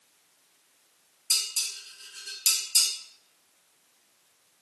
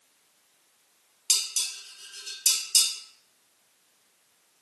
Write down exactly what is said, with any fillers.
(no speech)